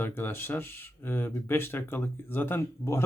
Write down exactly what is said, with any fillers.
arkadaşlar. Ee, bir beş dakikalık zaten bu arada